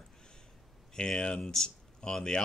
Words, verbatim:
And on the